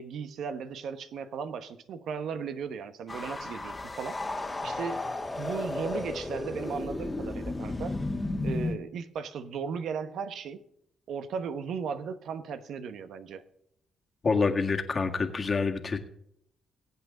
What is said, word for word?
giysilerle dışarı çıkmaya falan başlamıştım. Ukraynalılar bile diyordu yani sen böyle nasıl geziyorsun falan. İşte bu zorlu geçişlerde benim anladığım kadarıyla kanka e, ilk başta zorlu gelen her şey orta ve uzun vadede tam tersine dönüyor bence. Olabilir kanka, güzel bir te-